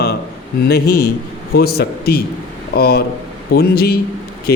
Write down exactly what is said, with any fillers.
नहीं हो सकती और पूंजी